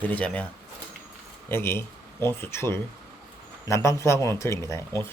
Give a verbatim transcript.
드리자면 여기 온수 출 난방수하고는 틀립니다. 온수